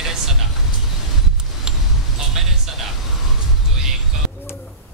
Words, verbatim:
ไม่ได้สดับพอไม่ได้สดับตัวเองก็